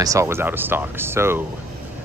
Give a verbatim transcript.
I saw it was out of stock, so